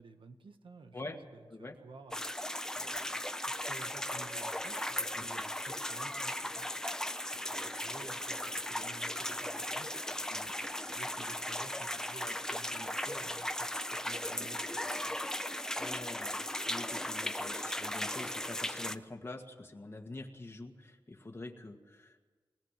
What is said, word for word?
des bonnes pistes, hein. Je pense Ouais, que tu vas ouais. pouvoir, heu, explorer ça comme une nouvelle approche, avec une nouvelle approche quand même, hein, tu vois? Heu, jouer avec, heu, ces animations que tu as en place, heu, essayer de découvrir un petit peu, heu, comment ça marchait, heu, cette cette nouvelle animation. Ouais, ouais, ouais. Oui, effectivement, c'est c'est une bonne chose, c'est pas facile à mettre en place parce que c'est mon avenir qui se joue. Il faudrait que